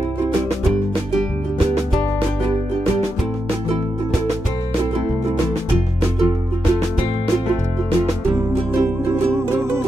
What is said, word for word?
(no speech)